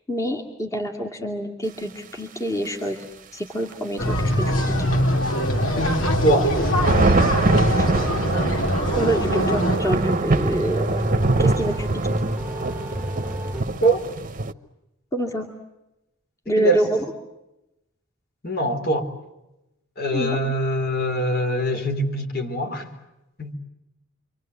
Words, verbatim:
mais il a la fonctionnalité de dupliquer des choses. C'est quoi le premier truc que je peux dupliquer? L'histoire. Qu'est-ce qu'il va dupliquer? Quoi? Comment ça? Le, le robot? Non, toi. Euh, je vais dupliquer moi.